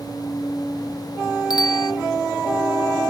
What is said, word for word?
(no speech)